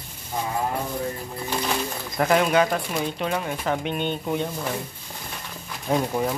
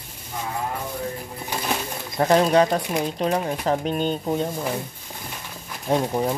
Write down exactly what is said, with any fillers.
Ah, may, may... Saka yung gatas mo, ito lang eh. Sabi ni kuya mo ay. Ay, ni kuya mo.